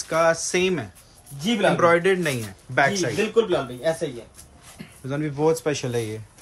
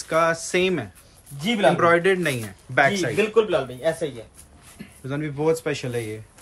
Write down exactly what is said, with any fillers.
इसका सेम है जी, एम्ब्रॉयडर्ड नहीं है बैक साइड, बिल्कुल बिलाल भाई ऐसे ही है। भी बहुत स्पेशल है ये।